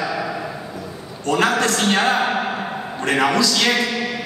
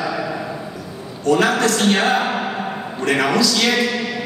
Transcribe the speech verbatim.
Onartezina da, gure nagusiek